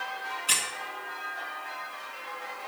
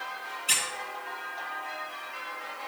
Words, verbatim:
(no speech)